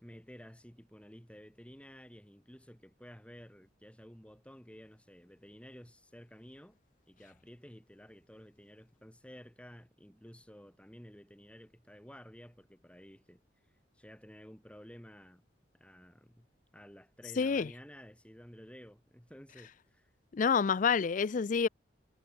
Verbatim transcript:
meter así tipo una lista de veterinarias, incluso que puedas ver que haya algún botón que diga, no sé, veterinarios cerca mío, y que aprietes y te largue todos los veterinarios que están cerca, incluso también el veterinario que está de guardia, porque por ahí, viste, llega a tener algún problema a, a las tres de la Sí, mañana, decir dónde lo llevo. Entonces, no, más vale, eso sí.